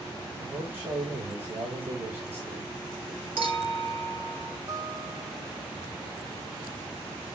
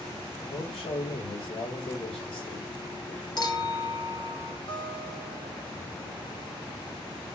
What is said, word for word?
Non so i mesi, avevo delle registri.